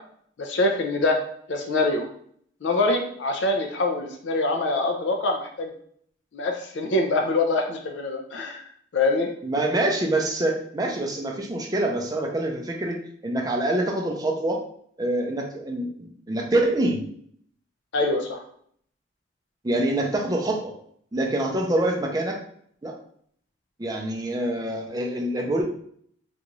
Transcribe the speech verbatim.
بس شايف ان ده كسيناريو نظري عشان يتحول لسيناريو عملي على ارض الواقع محتاج مئات السنين بقى بالوضع اللي احنا شايفينه ده. فاهمني؟ ما ماشي بس ماشي بس ما فيش مشكله، بس انا بتكلم في فكره انك على الاقل تاخد الخطوه آه، انك انك تبني، ايوه صح. يعني انك تاخد الخطوه، لكن هتفضل واقف مكانك لا. يعني آه، ال- ال-